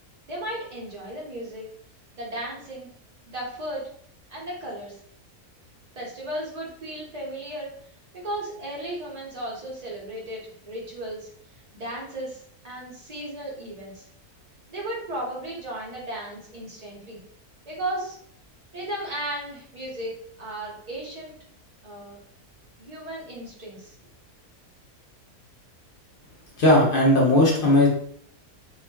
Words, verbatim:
They might enjoy the music, the dancing, the food, and the colors. Festivals would feel familiar because early humans also celebrated rituals, dances, and seasonal events. They would probably join the dance instantly because rhythm and music are ancient uh, human instincts. Yeah, and the most ama-